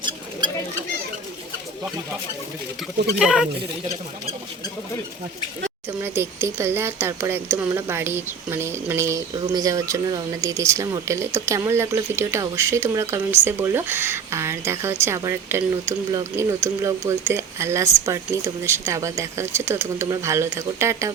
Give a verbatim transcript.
তোমরা দেখতেই পারলে। আর তারপর একদম আমরা বাড়ির মানে মানে রুমে যাওয়ার জন্য রওনা দিয়ে দিয়েছিলাম হোটেলে। তো কেমন লাগলো ভিডিওটা অবশ্যই তোমরা কমেন্টসে বলো। আর দেখা হচ্ছে আবার একটা নতুন ব্লগ নিয়ে, নতুন ব্লগ বলতে লাস্ট পার্ট নিয়ে তোমাদের সাথে আবার দেখা হচ্ছে। ততক্ষণ তোমরা ভালো থাকো, টাটা।